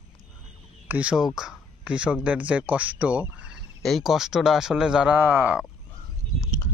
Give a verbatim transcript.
কৃষক কৃষকদের যে কষ্ট, এই কষ্টটা আসলে যারা